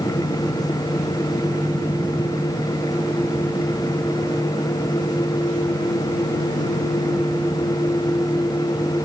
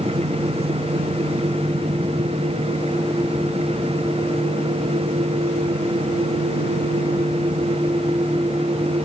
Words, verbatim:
(no speech)